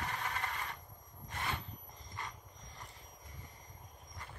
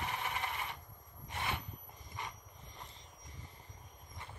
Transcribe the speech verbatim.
(no speech)